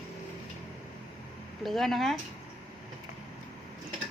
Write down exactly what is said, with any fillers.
เกลือนะคะ